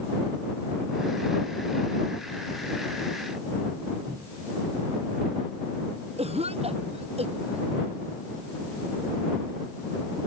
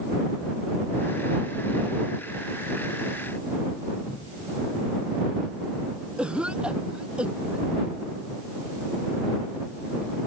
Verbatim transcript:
(no speech)